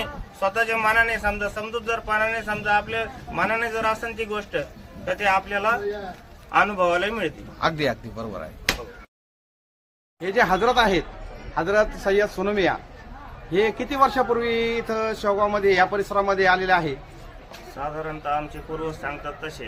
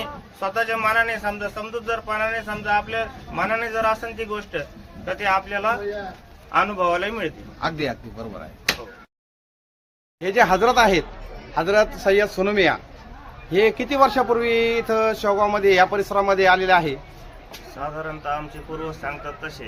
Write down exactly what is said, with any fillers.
स्वतःच्या मनाने समजा समजूतदारपणाने समजा आपल्या मनाने जर असेल ती गोष्ट तर ते आपल्याला अनुभवायला मिळते. अगदी अगदी बरोबर आहे. हे जे हजरत आहेत, हजरत सय्यद सोनमिया, हे किती वर्षापूर्वी इथं शेवगावमध्ये या परिसरामध्ये आलेले आहे? साधारणतः आमचे पूर्वज सांगतात तसे